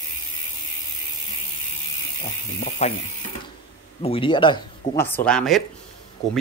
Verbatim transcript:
À, mình bóc phanh này. Đùi đĩa đây cũng là ét rờ a em hết.